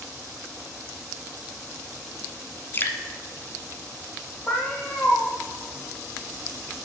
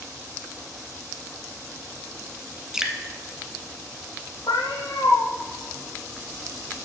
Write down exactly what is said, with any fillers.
(no speech)